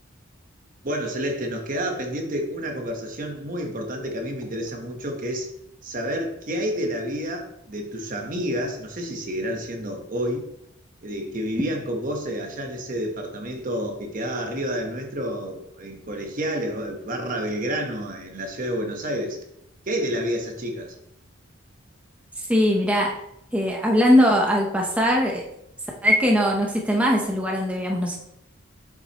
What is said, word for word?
Bueno, Celeste, nos quedaba pendiente una conversación muy importante que a mí me interesa mucho, que es saber qué hay de la vida de tus amigas, no sé si seguirán siendo hoy, eh, que vivían con vos eh, allá en ese departamento que quedaba arriba del nuestro, en Colegiales, barra Belgrano, en la ciudad de Buenos Aires. ¿Qué hay de la vida de esas chicas? Sí, mira, eh, hablando al pasar, eh, sabes que no, no existe más ese lugar donde vivíamos nosotros.